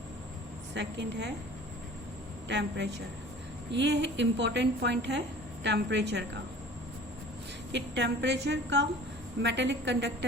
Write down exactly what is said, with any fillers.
Second है temperature. ये important point है टेम्परेचर का, कि टेम्परेचर का मेटेलिक कंडक्टर